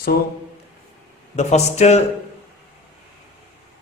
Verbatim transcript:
So the first